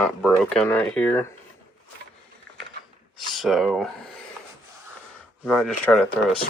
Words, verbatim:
not broken right here. So I might just try to throw a